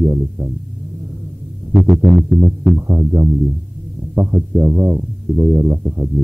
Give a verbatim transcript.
לשם. זאת הייתה משימת שמחה גם לי. הפחד שעבר, שלא יהיה לאף אחד מאיתנו.